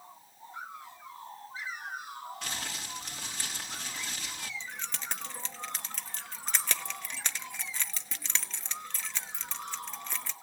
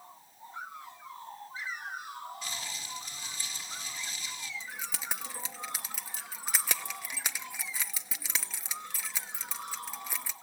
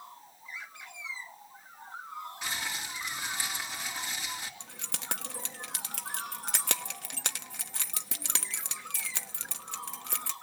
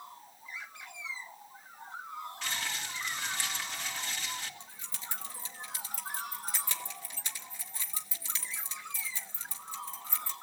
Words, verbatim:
(no speech)